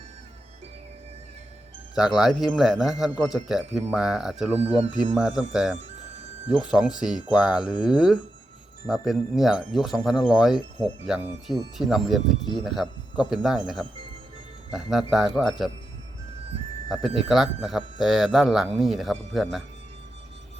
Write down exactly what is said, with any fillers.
จากหลายพิมพ์แหละนะท่านก็จะแกะพิมพ์มาอาจจะรวมๆพิมพ์มาตั้งแต่ยุคสองสี่กว่าหรือมาเป็นเนี่ยยุคสองพันห้าร้อยหกอย่างที่ที่นำเรียนตะกี้นะครับก็เป็นได้นะครับนะหน้าตาก็อาจจะเป็นเอกลักษณ์นะครับแต่ด้านหลังนี่นะครับเพื่อนๆนะ